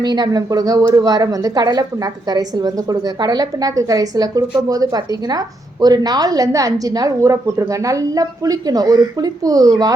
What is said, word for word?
மீன் அமிலம் கொடுங்க. ஒரு வாரம் வந்து கடலை புண்ணாக்கு கரைசல் வந்து கொடுங்க. கடலை புண்ணாக்கு கரைசலை கொடுக்கும்போது பார்த்தீங்கன்னா ஒரு நாலுலேருந்து அஞ்சு நாள் ஊற போட்டுருங்க. நல்லா புளிக்கணும். ஒரு புளிப்பு வா